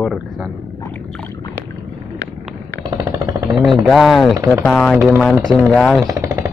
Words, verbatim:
Kesan. Ini guys, kita lagi mancing guys.